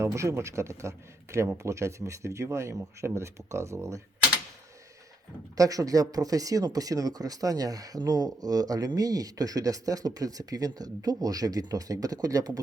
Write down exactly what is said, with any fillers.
Обжимочка така, прямо, виходить, ми сюди вдіваємо, ще ми десь показували. Так що для професійного постійного використання, ну, алюміній, той, що йде з Тесли, в принципі, він довго вже відносно. Якби тако для побутового